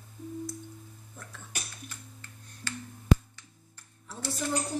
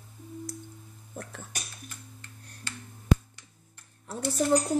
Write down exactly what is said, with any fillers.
Porca. Am vrut să văd cum